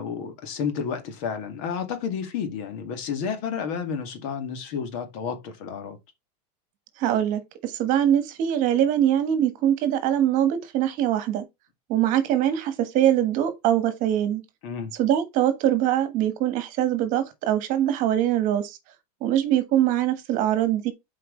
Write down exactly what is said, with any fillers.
لو قسّمت الوقت فعلًا أعتقد يفيد يعني، بس إزاي أفرّق بقى بين الصداع النصفي وصداع التوتر في الأعراض؟ هاقول لك، الصداع النصفي غالبًا يعني بيكون كده ألم نابض في ناحية واحدة، ومعاه كمان حساسية للضوء أو غثيان. إمم. صداع التوتر بقى بيكون إحساس بضغط أو شد حوالين الراس، ومش بيكون معاه نفس الأعراض دي.